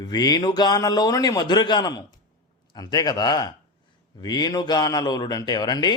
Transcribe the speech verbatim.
వేణుగానలోనుని మధురగానము. అంతే కదా, వేణుగానలోలుడు అంటే ఎవరండి?